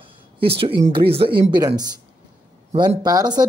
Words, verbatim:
is to increase the impedance. When parasite